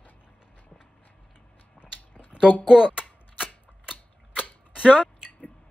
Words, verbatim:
Токо. Все?